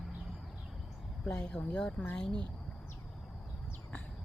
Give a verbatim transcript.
ปลายของยอดไม้นี่